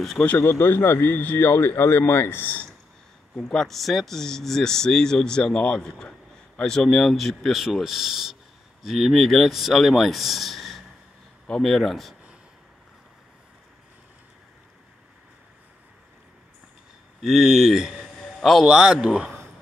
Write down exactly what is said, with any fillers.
Quando chegou dois navios de ale, alemães com quatrocentos e dezesseis ou dezenove, mais ou menos, de pessoas, de imigrantes alemães, palmeiranos. E ao lado